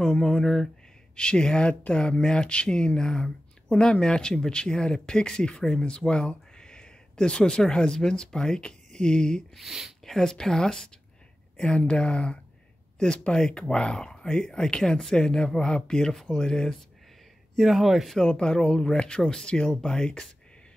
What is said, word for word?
homeowner. She had uh, matching, uh, well, not matching, but she had a Pixie frame as well. This was her husband's bike. He has passed, and uh, this bike, wow, I, I can't say enough about how beautiful it is. You know how I feel about old retro steel bikes.